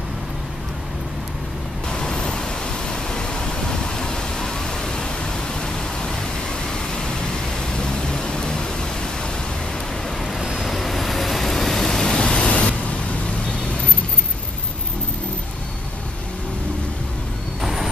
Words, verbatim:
(no speech)